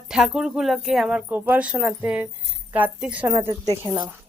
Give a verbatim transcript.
ঠাকুরগুলোকে আমার গোপাল সোনাতে, কার্তিক সোনাতে দেখে নাও।